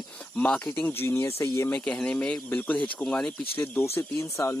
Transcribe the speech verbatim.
Marketing genius है, ये मैं कहने में बिल्कुल हिचकूंगा नहीं। पिछले दो से तीन साल